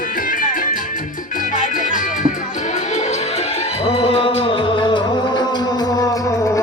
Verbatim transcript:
(no speech)